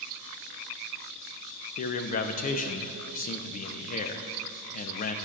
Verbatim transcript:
Theory of gravitation seemed to be in the air, and ran